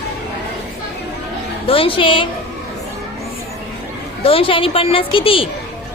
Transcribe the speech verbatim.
दोनशे दोनशे आणि पन्नास किती?